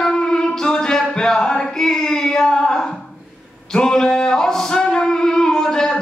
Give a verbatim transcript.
तुझे प्यार किया तूने ओ सनम मुझे